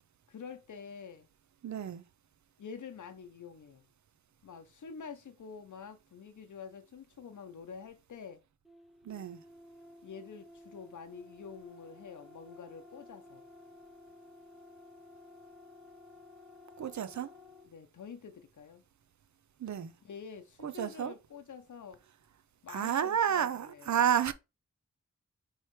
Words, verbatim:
그럴 때 네. 얘를 많이 이용해요. 막 술 마시고 막 분위기 좋아서 춤추고 막 노래할 때 네. 얘를 주로 많이 이용을 해요. 뭔가를 꽂아서. 꽂아서? 네, 더 힌트 드릴까요? 네. 얘 꽂아서? 꽂아서 아, 아.